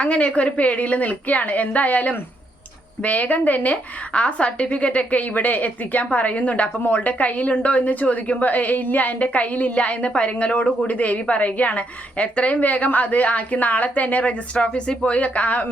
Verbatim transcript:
അങ്ങനെയൊക്കെ ഒരു പേടിയിൽ നിൽക്കുകയാണ്. എന്തായാലും വേഗം തന്നെ ആ സർട്ടിഫിക്കറ്റ് ഒക്കെ ഇവിടെ എത്തിക്കാൻ പറയുന്നുണ്ട്. അപ്പം മോളുടെ കയ്യിലുണ്ടോ എന്ന് ചോദിക്കുമ്പോൾ ഇല്ല, എൻ്റെ കയ്യിലില്ല എന്ന് പരുങ്ങലോട് കൂടി ദേവി പറയുകയാണ്. എത്രയും വേഗം അത് ആക്കി നാളെ തന്നെ രജിസ്റ്റർ ഓഫീസിൽ പോയി